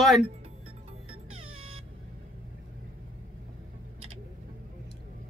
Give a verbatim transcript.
Fine.